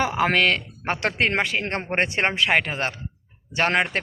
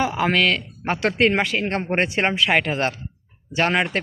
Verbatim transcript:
আমি মাত্র তিন মাসে ইনকাম করেছিলাম ষাট হাজার। জানুয়ারিতে